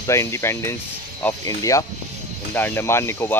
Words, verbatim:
the independence of India in the Andaman Nicobar